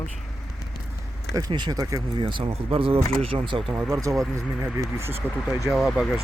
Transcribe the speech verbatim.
Technicznie, tak jak mówiłem, samochód bardzo dobrze jeżdżący, automat bardzo ładnie zmienia biegi, wszystko tutaj działa, bagaż